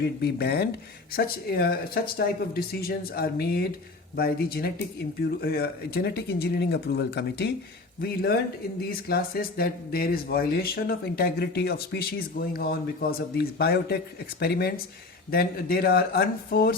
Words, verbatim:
it be banned. Such uh, such type of decisions are made by the genetic impure, uh, genetic engineering approval committee. We learned in these classes that there is violation of integrity of species going on because of these biotech experiments. Then there are unforced